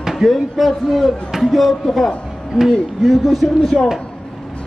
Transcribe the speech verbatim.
原発企業とかに優遇してるんでしょう。